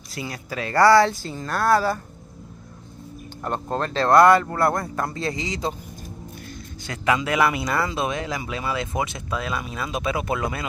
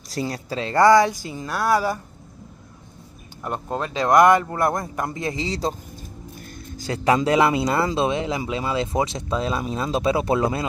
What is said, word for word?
sin estregar, sin nada. A los covers de válvula, bueno, están viejitos. Se están delaminando, ¿ves? El emblema de Ford se está delaminando, pero por lo menos